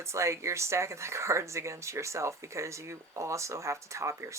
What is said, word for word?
It's like you're stacking the cards against yourself because you also have to top yourself.